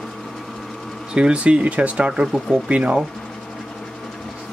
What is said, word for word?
So you will see it has started to copy now.